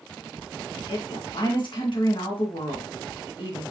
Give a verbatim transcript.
It's the finest country in all the world. Even